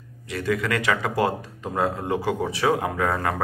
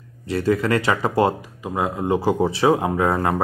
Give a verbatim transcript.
যেহেতু এখানে চারটা পদ তোমরা লক্ষ্য করছো, আমরা নাম্বার